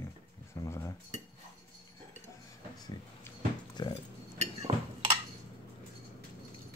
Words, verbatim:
Some of that. See that.